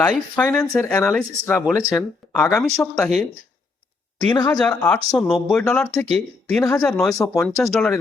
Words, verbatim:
life ফাইন্যান্সের অ্যানালিস্টরা বলেছেন আগামী সপ্তাহে তিন হাজার আটশো নব্বই ডলার থেকে তিন হাজার নয়শো পঞ্চাশ ডলারের